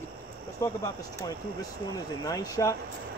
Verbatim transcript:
Let's talk about this twenty-two. This one is a nine shot.